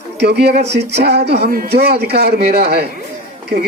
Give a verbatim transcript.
क्योंकि अगर शिक्षा है तो हम जो अधिकार मेरा है, क्योंकि